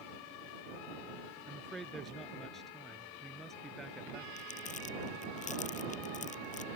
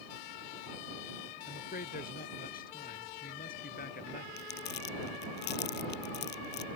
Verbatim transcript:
I'm afraid there's not much time. We must be back at lunch.